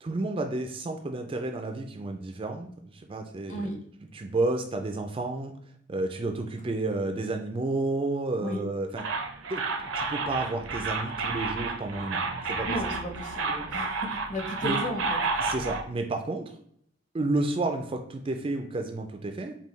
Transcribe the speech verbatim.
Tout le monde a des centres d'intérêt dans la vie qui vont être différents. Je sais pas, c'est Oui. tu tu bosses, tu as des enfants, heu, tu dois t'occuper, heu, des animaux, Oui. heu, enfin, tu tu peux pas avoir tes amis tous les jours pendant un an, c'est pas Non, possible. c'est pas possible, oui. On a plus quinze Mais ans, en fait. c'est ça, mais par contre, le soir, une fois que tout est fait ou quasiment tout est fait